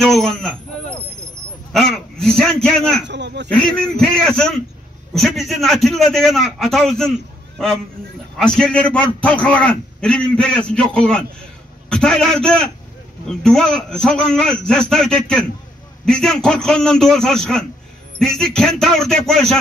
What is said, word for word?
olğanlar. Vizantiyana, Rim imperiyasının, şu bizim Atilla degen atağımızın askerleri barıp talqalagan, Rim imperiyasını yok kılgan. Kıtaylarda duval salğanға zastavit etken, bizden korkkandan duval salışkan, bizdi kentaur dep koyuşan.